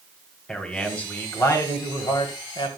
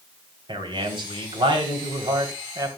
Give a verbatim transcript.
Mary Ann's we glided into her heart after